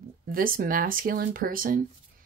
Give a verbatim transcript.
this masculine person